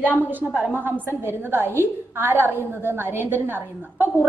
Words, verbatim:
ശ്രീരാമകൃഷ്ണ പരമഹംസൻ വരുന്നതായി ആരറിയുന്നത്? നരേന്ദ്രൻ അറിയുന്നത്. അപ്പൊ